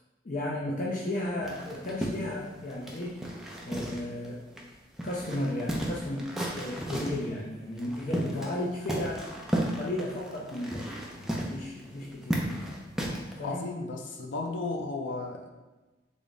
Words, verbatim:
يعني ما كانش ليها ما كانش ليها يعني ايه كاستمر يعني كاستمر كتير يعني هي بتعالج فيها قليله فقط من مش مش كتير. عظيم. بس برضه هو